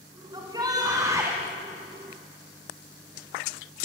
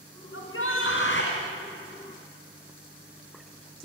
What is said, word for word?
(no speech)